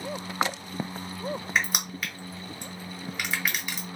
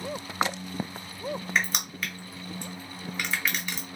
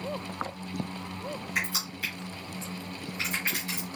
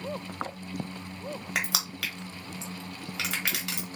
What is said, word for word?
(no speech)